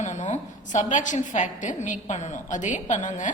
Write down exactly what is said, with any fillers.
பண்ணணும், subtraction fact make பண்ணணும். அதே பண்ணுங்க.